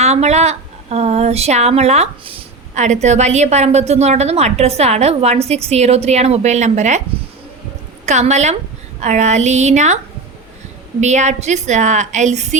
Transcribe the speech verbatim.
ശ്യാമള ശ്യാമള അടുത്ത് വലിയ പറമ്പത്ത് എന്ന് പറയുന്നതും അഡ്രസ്സാണ്. വൺ സിക്സ് സീറോ ത്രീ ആണ് mobile number. Kamalam, Leena, Beatrice, LC